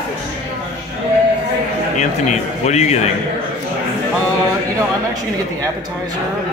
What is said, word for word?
Anthony, what are you getting? Uh, you know, I'm actually going to get the appetizer.